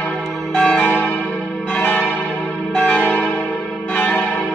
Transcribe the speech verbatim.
(no speech)